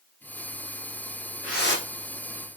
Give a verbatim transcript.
(no speech)